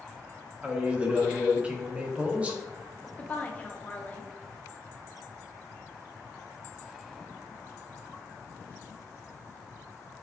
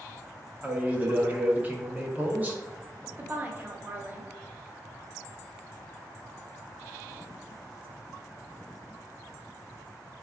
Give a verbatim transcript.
Are you the daughter of King Naples? Goodbye, Count Marling.